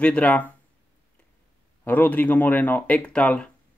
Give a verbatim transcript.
Vydra, Rodrigo Moreno, Ekdal,